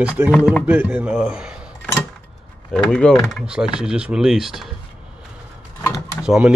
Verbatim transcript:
this thing a little bit, and uh, there we go. Looks like she just released. So I'm gonna